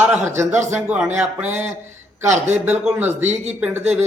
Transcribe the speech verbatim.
ਹਰਜਿੰਦਰ ਸਿੰਘ ਹੋਣਾ ਨੇ ਆਪਣੇ ਘਰ ਦੇ ਬਿਲਕੁਲ ਨਜ਼ਦੀਕ ਹੀ ਪਿੰਡ ਦੇ